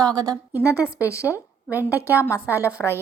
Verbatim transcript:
സ്വാഗതം. ഇന്നത്തെ സ്പെഷ്യൽ വെണ്ടയ്ക്ക മസാല ഫ്രൈ.